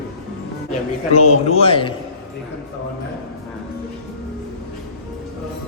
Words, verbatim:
โปร่งด้วยมีขั้นตอนนะ